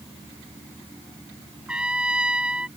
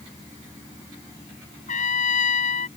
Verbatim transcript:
(no speech)